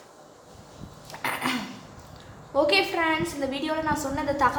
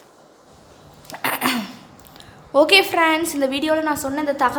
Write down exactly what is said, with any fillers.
okay friends, இந்த வீடியோவில் நான் சொன்ன இந்த தகவல்